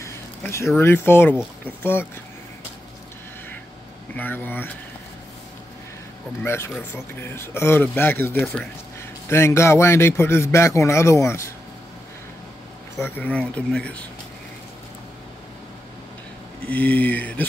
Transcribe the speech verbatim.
That shit really foldable. The fuck? Nylon. Or mesh, whatever the fuck it is. Oh, the back is different. Thank God, why ain't they put this back on the other ones? Fucking around with them niggas. Yeah, this